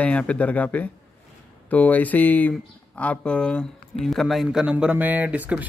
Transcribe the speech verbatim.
यहाँ पे दरगाह पे। तो ऐसे ही आप इनका ना इनका नंबर मैं डिस्क्रिप्शन